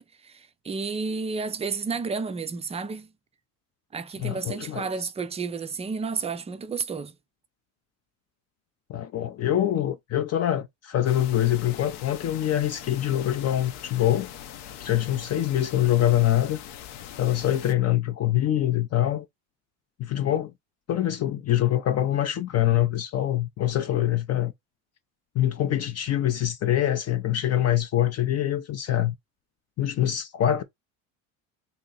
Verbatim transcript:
E às vezes na grama mesmo, sabe? Aqui tem Ah, bom bastante quadras demais. esportivas assim, e nossa, eu acho muito gostoso. Tá bom. Eu, eu tô na, fazendo os dois aí por enquanto. Ontem eu me arrisquei de novo a jogar um futebol. Já tinha uns seis meses que eu não jogava nada. Tava só aí treinando pra corrida e tal. E futebol, toda vez que eu ia jogar, eu acabava machucando, né? O pessoal, como você falou, né? Fica muito competitivo, esse estresse, aí quando chega no mais forte ali, aí eu falei assim, ah, nos últimos quatro